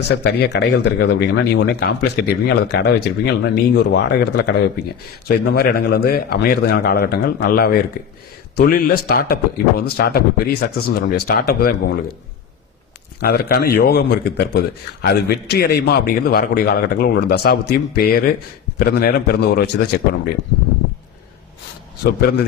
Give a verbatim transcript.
Sir தனியாக கடைகள் திறக்கிறது அப்படிங்கன்னா நீங்கள் ஒன்றே காம்ப்ளெக்ஸ் கட்டியிருப்பீங்க அல்லது கடை வச்சிருப்பீங்க, இல்லைன்னா நீங்கள் ஒரு வாடகை இடத்துல கடை வைப்பீங்க. ஸோ இந்த மாதிரி இடங்கள் வந்து அமையறதுக்கான காலகட்டங்கள் நல்லாவே இருக்குது. தொழிலில் ஸ்டார்ட் அப், இப்போ வந்து ஸ்டார்ட் அப் பெரிய சக்ஸஸ் சொல்ல முடியாது, ஸ்டார்ட் அப் தான் இப்போ உங்களுக்கு அதற்கான யோகம் இருக்குது தற்போது. அது வெற்றி அடையுமா அப்படிங்கிறது வரக்கூடிய காலகட்டங்கள் உங்களோட தசாபுத்தியும் பேர் பிறந்த நேரம் பிறந்த ஊரை வச்சு தான் செக் பண்ண முடியும். ஸோ பிறந்த